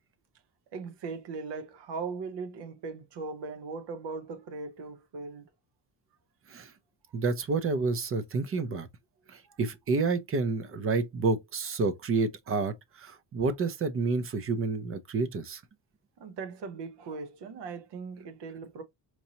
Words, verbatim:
Exactly, like how will it impact job and what about the creative field? That's what I was uh, thinking about. If A I can write books or create art, what does that mean for human uh, creators? That's a big question. I think it'll